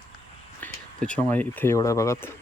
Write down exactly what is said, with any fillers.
त्याच्यामुळे इथे एवढ्या भागात